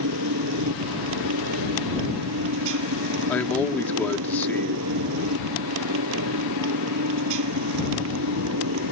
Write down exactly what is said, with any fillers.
I am always glad to see you.